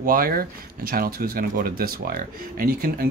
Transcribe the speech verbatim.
wire, and channel two is going to go to this wire. And you can